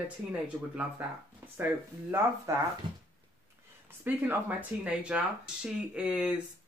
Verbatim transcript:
A teenager would love that. So love that. Speaking of my teenager, she is